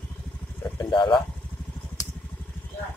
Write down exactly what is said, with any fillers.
terkendala